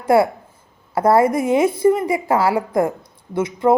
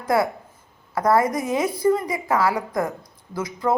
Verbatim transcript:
അതായത് യേശുവിൻ്റെ കാലത്ത് ദുഷ്പ്രവൃത്തി